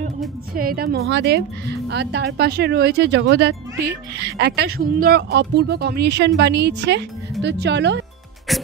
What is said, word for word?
হচ্ছে এটা মহাদেব, আর তার পাশে রয়েছে জগদ্ধাত্রী। একটা সুন্দর অপূর্ব কম্বিনেশন বানিয়েছে। তো চলো